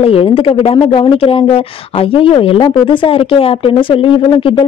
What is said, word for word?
எழுந்துக்க விடாம கவனிக்கிறாங்க. ஐயோ எல்லாம் புதுசா இருக்கே அப்படின்னு சொல்லி இவளும் கிண்டல்